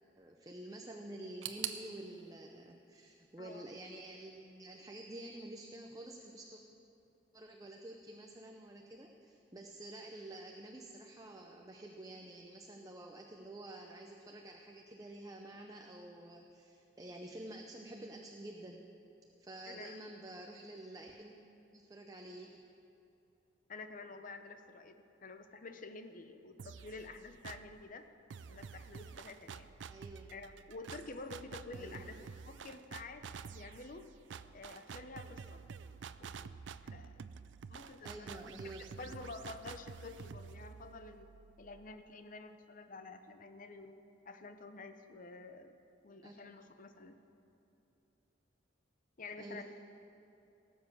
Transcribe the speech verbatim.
في مثلا الهندي وال وال اه يعني الحاجات دي يعني ماليش فيها خالص، مبحبش اتفرج ولا تركي مثلا ولا كده. بس لا، الاجنبي الصراحه بحبه يعني يعني مثلا لو اوقات اللي هو انا عايزه اتفرج على حاجه كده ليها معنى، او يعني فيلم اكشن، بحب الاكشن جدا، انا فدايما بروح لاي فيلم اتفرج عليه. انا كمان والله عندي نفس الرأي ده، انا ما بستحملش الهندي والتطويل الاحداث بتاع الهندي ده، ما بستحملوش بتاتا يعني. ايوه. آه، والتركي برضه فيه تطويل للاحداث، ممكن ساعات يعملوا آه، افلام ليها قصة، ممكن ايوه تستغرب. ايوه بس ما بفضلش التركي برضه، يعني بفضل ال- الاجنبي. تلاقيني دايما بتفرج على افلام اجنبي وافلام توم هانكس و... والافلام ايوه المشهوره مثلا، يعني مثلا ايوه